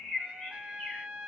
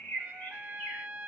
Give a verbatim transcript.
(no speech)